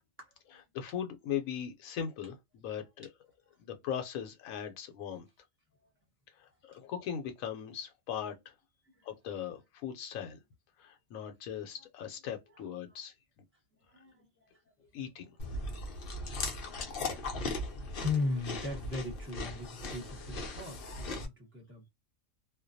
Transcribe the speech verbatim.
The food may be simple, but uh, the process adds warmth. Uh, Cooking becomes part of the food style, not just a step towards eating. Hmm, that's very true, and it's beautiful thought together.